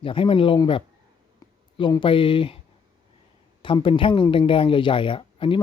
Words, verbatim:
อยากให้มันลงแบบลงไปทำเป็นแท่งแดงๆใหญ่ๆอ่ะอันนี้